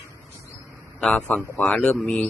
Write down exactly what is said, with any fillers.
ตาฝั่งขวาเริ่มมี